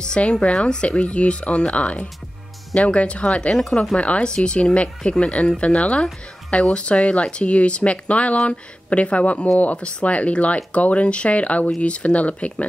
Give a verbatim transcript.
Same browns that we used on the eye. Now I'm going to highlight the inner corner of my eyes using M A C Pigment and Vanilla. I also like to use M A C Nylon, but if I want more of a slightly light golden shade, I will use Vanilla Pigment.